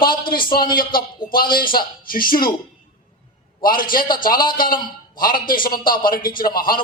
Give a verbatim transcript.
దత్తాత్రేయ స్వామి యొక్క ఉపాదేశ శిష్యులు, వారి చేత చాలా కాలం భారతదేశమంతా పర్యటించిన మహాను